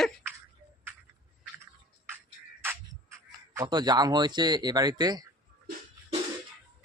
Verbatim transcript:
কত জাম হয়েছে এ বাড়িতে।